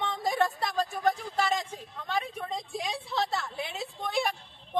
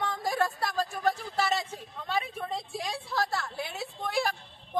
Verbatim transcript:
અમને રસ્તા વચ્ચોવચ્ચ ઉતાર્યા છે. અમારી જોડે જેન્ટ્સ હતા, લેડીઝ કોઈ